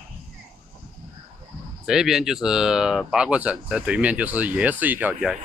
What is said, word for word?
这边就是八个镇，在对面就是夜市一条街。